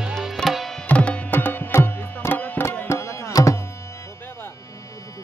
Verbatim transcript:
(no speech)